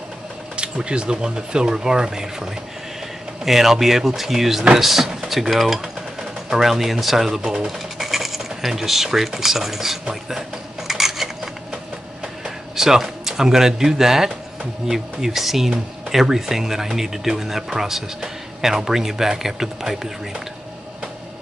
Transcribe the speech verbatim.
which is the one that Phil Rivara made for me. And I'll be able to use this to go around the inside of the bowl and just scrape the sides like that. So I'm going to do that. You've, you've seen everything that I need to do in that process, and I'll bring you back after the pipe is reamed.